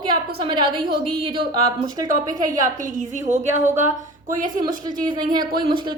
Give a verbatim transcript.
कि आपको समझ आ गई होगी। ये जो आप मुश्किल टॉपिक है ये आपके लिए ईजी हो गया होगा। कोई ऐसी मुश्किल चीज़ नहीं है, कोई मुश्किल